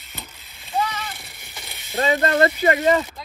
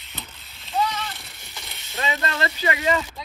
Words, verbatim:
Rada lepšak ja.